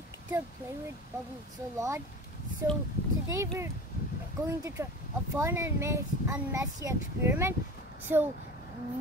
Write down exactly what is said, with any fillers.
to play with bubbles a lot. So today we're going to try a fun and, mess and messy experiment. So